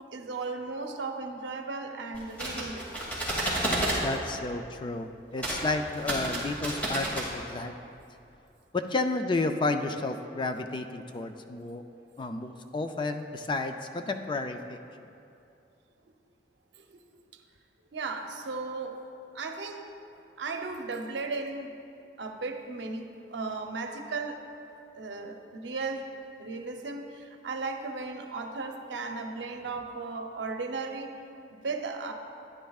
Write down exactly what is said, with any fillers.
is almost of enjoyable and reading. That's so true. It's like a little spark of excitement. What genre do you find yourself gravitating towards more uh, most often besides contemporary fiction? Yeah, so I think I do doubled in a bit many uh, magical uh, real realism. I like when authors can a blend of uh, ordinary with